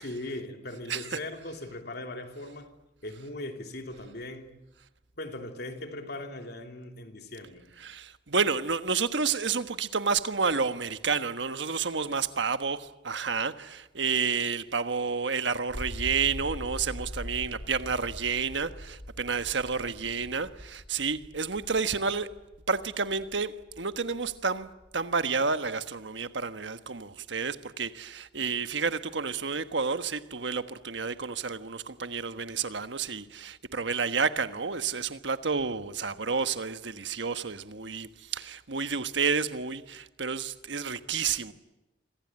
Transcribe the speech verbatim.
Sí, el pernil de cerdo se prepara de varias formas, es muy exquisito también. Cuéntame, ¿ustedes qué preparan allá en, en diciembre? Bueno, no- nosotros es un poquito más como a lo americano, ¿no? Nosotros somos más pavo, ajá, eh, el pavo, el arroz relleno, ¿no? Hacemos también la pierna rellena, la pierna de cerdo rellena, ¿sí? Es muy tradicional, prácticamente no tenemos tan, tan variada la gastronomía para Navidad como ustedes, porque eh, fíjate tú, cuando estuve en Ecuador, sí, tuve la oportunidad de conocer a algunos compañeros venezolanos y, y probé la yaca, ¿no? Es, es un plato sabroso, es delicioso, es muy, muy de ustedes, muy, pero es, es riquísimo.